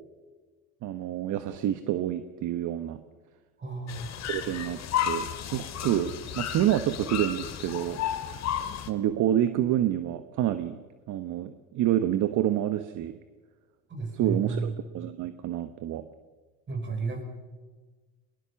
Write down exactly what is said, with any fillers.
あの優しい人多いっていうようなことになって、すごく、まあ、住むのはちょっと不便ですけど、旅行で行く分にはかなりあのいろいろ見どころもあるし、そうですすごい面白いね。ところじゃないかなとは。なんか意外